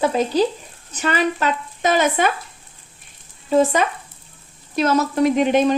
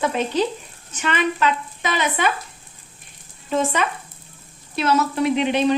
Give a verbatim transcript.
पैकी छान पातळ असा डोसा किंवा मग तुम्ही दिरडई